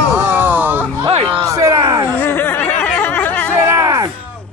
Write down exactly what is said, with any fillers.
Oh, hey, sit down.